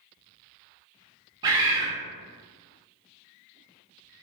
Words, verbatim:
(no speech)